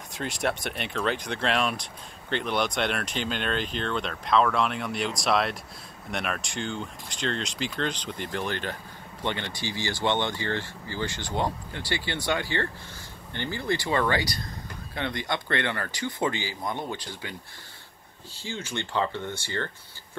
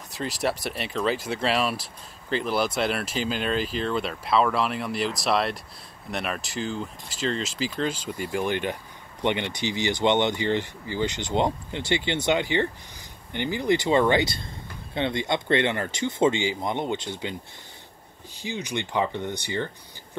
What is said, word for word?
Three steps that anchor right to the ground. Great little outside entertainment area here with our powered awning on the outside, and then our two exterior speakers with the ability to plug in a T V as well out here if you wish as well. Going to take you inside here, and immediately to our right, kind of the upgrade on our two forty-eight model, which has been hugely popular this year.